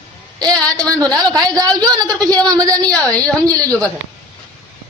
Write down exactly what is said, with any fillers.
એ હા તો વાંધો લાલો ખાઈ આવજો નકર પછી એમાં મજા નહીં આવે એ સમજી લેજો પાછા